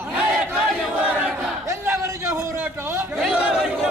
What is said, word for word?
ಎಲ್ಲವರಿಗೆ ಹೋರಾಟ.